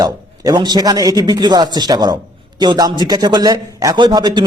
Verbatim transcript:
দাও এবং সেখানে এটি বিক্রি করার চেষ্টা করো। কেউ দাম জিজ্ঞাসা করলে একইভাবে তুমি